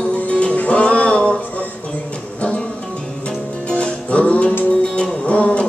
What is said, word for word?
(no speech)